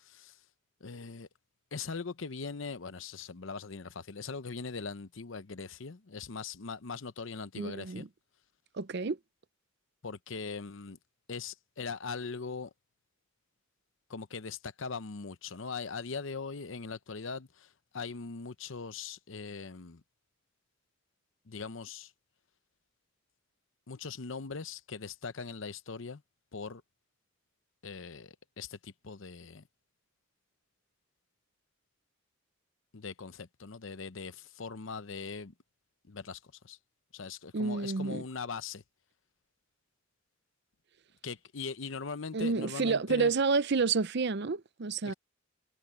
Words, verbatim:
Eh, es algo que viene, bueno, es, es- la vas a tener fácil, es algo que viene de la antigua Grecia, es más, ma- más, notorio en la antigua Grecia, Mm, ok. porque mm, es, era algo como que destacaba mucho, ¿no? Hay- a día de hoy, en la actualidad, hay muchos, eh, digamos, muchos nombres que destacan en la historia por eh, este tipo de, de concepto, ¿no? De, de- de forma de ver las cosas. O sea, es, es como, es como Ujú, una base. Que, y, y normalmente, ujú. Filo- pero es normalmente, algo de filosofía, ¿no? O sea,